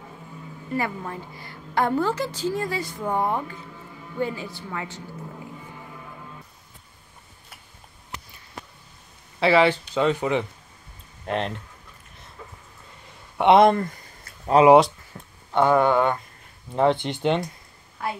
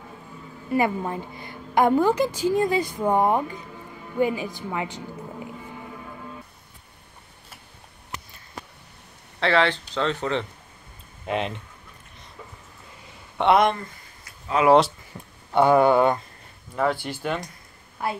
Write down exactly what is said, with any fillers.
Never mind. Um, we'll continue this vlog when it's my turn to play. Hi guys, sorry for the end. Um, I lost uh, another season. Hi.